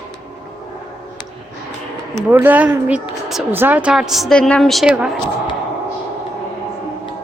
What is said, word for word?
Burada bir uzay tartısı denilen bir şey var.